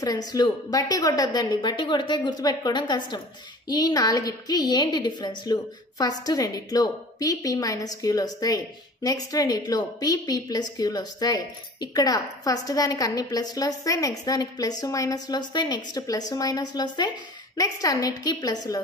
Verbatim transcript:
డిఫరెన్స్లు. బట్టి కొట్టద్దండి, బట్టి కొడితే గుర్తుపెట్టుకోవడం కష్టం. ఈ నాలుగిటికి ఏంటి డిఫరెన్స్లు? ఫస్ట్ రెండిట్లో పీపీ మైనస్ క్యూలు వస్తాయి, నెక్స్ట్ రెండిట్లో పీపీ ప్లస్ క్యూలు వస్తాయి. ఇక్కడ ఫస్ట్ దానికి అన్ని ప్లస్లు వస్తాయి, నెక్స్ట్ దానికి ప్లస్ మైనస్లు వస్తాయి, నెక్స్ట్ ప్లస్ మైనస్లు వస్తాయి, నెక్స్ట్ అన్నిటికీ ప్లస్లు